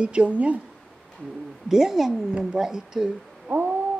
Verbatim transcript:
Hijaunya dia yang membuat itu. Oh.